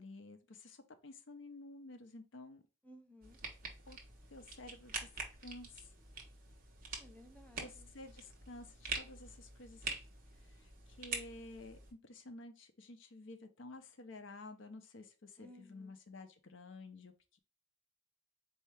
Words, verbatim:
E você só tá pensando em números, então Uhum. o teu cérebro descansa. É verdade. Você descansa de todas essas coisas que é impressionante, a gente vive tão acelerado, eu não sei se você vive numa Uhum. cidade grande ou peque